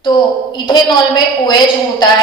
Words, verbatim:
तो इथेनॉल में O H होता है